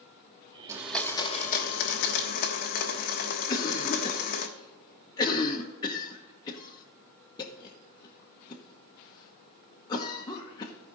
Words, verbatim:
(no speech)